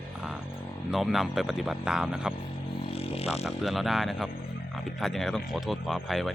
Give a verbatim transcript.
น้อมนำไปปฏิบัติตามนะครับบอกกล่าวตักเตือนเราได้นะครับผิดพลาดยังไงก็ต้องขอโทษขออภัยไว้